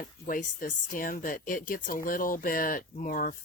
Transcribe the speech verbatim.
waste the stem, but it gets a little bit more